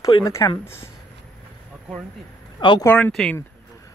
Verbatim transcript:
Put in the camps. Uh, quarantine. Oh, quarantine.